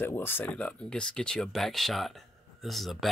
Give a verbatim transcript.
that we'll set it up and just get you a back shot. This is a back